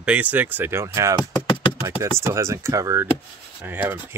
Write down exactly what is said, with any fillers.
basics. I don't have, like that still hasn't covered. I haven't